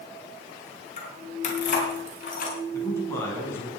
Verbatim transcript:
Muito maior.